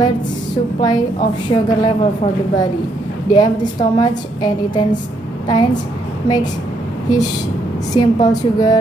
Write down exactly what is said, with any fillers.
blood supply of sugar level for the body. The empty stomach and intestines makes his simple sugar